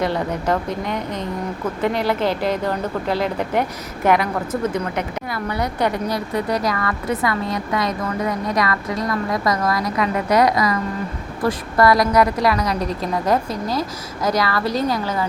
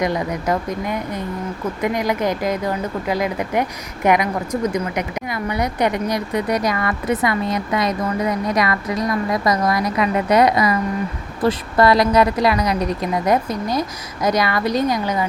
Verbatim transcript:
ഇഷ്ടമുള്ളത് കേട്ടോ. പിന്നെ കുത്തനെയുള്ള കയറ്റമായതുകൊണ്ട് കുട്ടികളെ എടുത്തിട്ട് കയറാൻ കുറച്ച് ബുദ്ധിമുട്ടൊക്കെ. നമ്മൾ തിരഞ്ഞെടുത്തത് രാത്രി സമയത്തായതുകൊണ്ട് തന്നെ രാത്രിയിൽ നമ്മൾ ഭഗവാനെ കണ്ടത് പുഷ്പാലങ്കാരത്തിലാണ് കണ്ടിരിക്കുന്നത്. പിന്നെ രാവിലെയും ഞങ്ങൾ